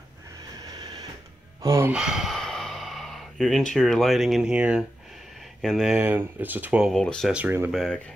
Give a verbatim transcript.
um, your interior lighting in here, and then it's a twelve volt accessory in the back.